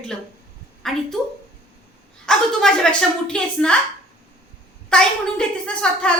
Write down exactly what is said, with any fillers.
आणि तू, अगं तू माझ्यापेक्षा मोठी आहेस ना, ताई म्हणून घेतेस ना स्वतःला.